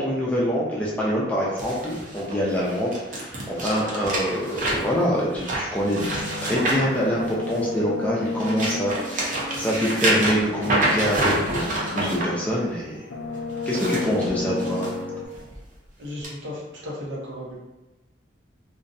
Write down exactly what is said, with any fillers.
une nouvelle langue, l'espagnol par exemple, ou bien l'allemand. Enfin, euh, voilà, tu, tu connais très bien l'importance des locales et comment ça, ça te permet de communiquer avec plus de personnes. Et qu'est-ce que tu penses de ça, toi? Je suis tout à fait, tout à fait d'accord avec vous.